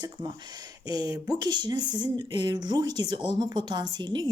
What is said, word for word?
yaptık mı? E, bu kişinin sizin e, ruh ikizi olma potansiyelini